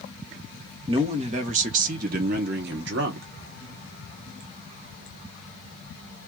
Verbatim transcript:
No one had ever succeeded in rendering him drunk.